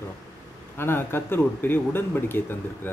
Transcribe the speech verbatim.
ஆனால் கர்த்தர் ஒரு பெரிய உடன்படிக்கையை தந்திருக்கிறார்.